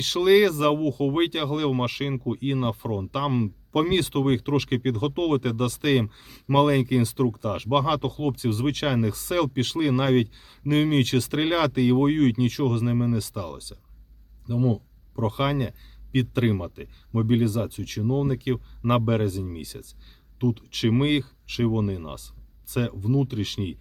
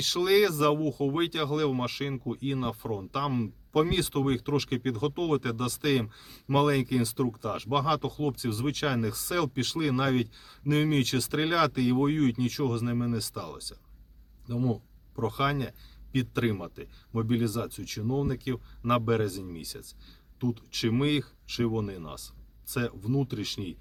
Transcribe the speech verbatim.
Йшли, за вухо витягли в машинку і на фронт. Там по місту ви їх трошки підготовите, дасте їм маленький інструктаж. Багато хлопців звичайних сел пішли, навіть не вміючи стріляти, і воюють, нічого з ними не сталося. Тому прохання підтримати мобілізацію чиновників на березень місяць. Тут чи ми їх, чи вони нас. Це внутрішній